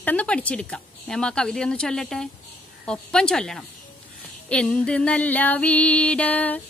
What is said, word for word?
പെട്ടെന്ന് പഠിച്ചെടുക്കാം. മേമ കവിതയൊന്ന് ചൊല്ലട്ടെ, ഒപ്പം ചൊല്ലണം. എന്ത് നല്ല വീട്